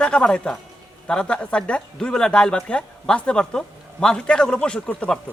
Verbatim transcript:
টাকা পাঠাইতা, তারা চারটা দুই বেলা ডাল ভাত খায় বাঁচতে পারতো, মানুষ টাকাগুলো পরিশোধ করতে পারতো।